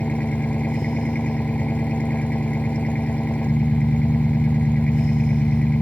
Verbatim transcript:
(no speech)